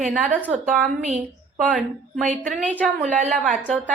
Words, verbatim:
घेणारच होतो आम्ही, पण मैत्रिणीच्या मुलाला वाचवता